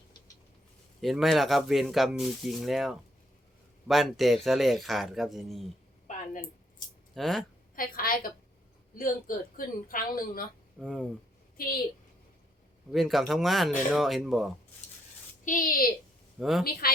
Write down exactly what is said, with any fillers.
เห็นไหมล่ะครับเวรกรรมมีจริงแล้วบ้านแตกสะเลขาดครับทีนี้ป่านนั้นฮะคล้ายๆกับเรื่องเกิดขึ้นครั้งหนึ่งเนาะอืมที่เวรกรรมทำงานเลยเนาะเห็นบ่ที่มีใคร